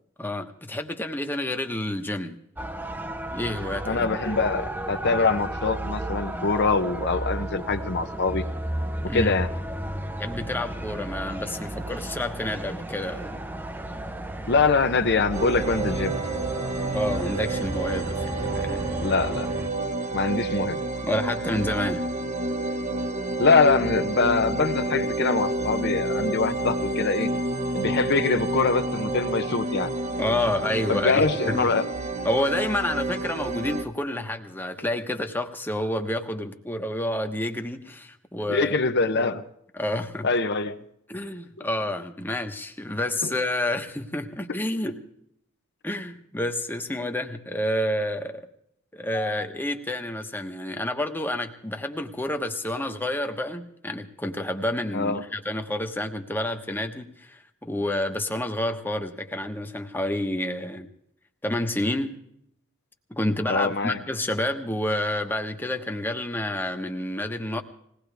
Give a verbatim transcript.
اه، بتحب تعمل ايه تاني غير الجيم؟ ايه هواياتك؟ انا بحب اتابع ماتشات مثلا كوره و- او انزل حجز مع اصحابي وكده امم. يعني. تحب تلعب كورة؟ ما بس ما فكرتش تلعب في نادي قبل كده؟ لا لا نادي يا عم، بقول لك بنزل جيم. اه، ما عندكش الموهبة في ال- لا لا، ما عنديش موهبه. ولا حتى من زمان؟ لا لا، ب- بنزل حجز كده مع اصحابي، عندي واحد صاحبي كده ايه بيحب يجري بالكوره بس من غير ما يشوط يعني. اه، ما ايوه، ايوه. بيعرفش يعمل- هو دايما على فكرة موجودين في كل حجز، هتلاقي كده شخص هو بياخد الكورة ويقعد يجري و يجري زي اللعبه. اه. ايوه ايوه. اه، ماشي، بس آه، بس اسمه ايه ده؟ آه آه ايه تاني مثلا؟ يعني انا برضو انا بحب الكورة، بس وانا صغير بقى يعني كنت بحبها من اه ناحية تانية خالص. يعني كنت بلعب في نادي، وبس وانا صغير خالص، ده كان عندي مثلا حوالي آه ثماني سنين. كنت اه بلعب في معاك. مركز شباب، وبعد كده كان جالنا من نادي النصر